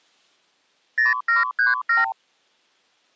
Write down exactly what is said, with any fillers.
(no speech)